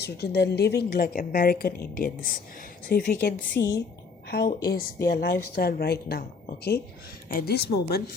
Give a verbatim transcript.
written there, living like American Indians. So if you can see how is their lifestyle right now, okay, at this moment